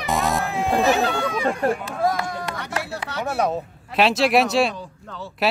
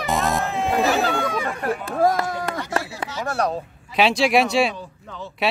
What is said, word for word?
खेचे खेचे